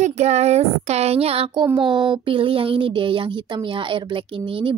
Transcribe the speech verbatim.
Oke guys, kayaknya aku mau pilih yang ini deh, yang hitam ya, air black ini. Ini